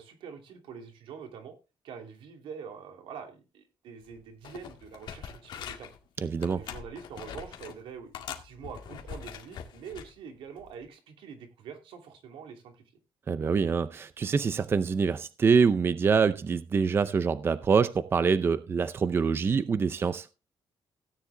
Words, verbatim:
super utile pour les étudiants notamment, car ils vivaient, heu, voilà, i des des dilemmes de la recherche scientifique notamment. Évidemment. Le journalisme en revanche, ça aiderait oui, effectivement à comprendre les limites, mais aussi également à expliquer les découvertes sans forcément les simplifier. Eh bah, oui, hein. Tu sais si certaines universités ou médias utilisent déjà ce genre d'approche pour parler de l'astrobiologie ou des sciences?